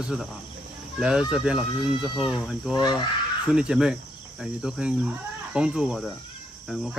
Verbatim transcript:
是的啊，来到这边老师认证之后，很多兄弟姐妹，呃，也都很帮助我的，嗯，我感。